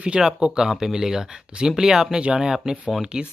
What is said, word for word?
Feature आपको कहाँ पे मिलेगा। तो सिंपली आपने जाना है अपने फ़ोन की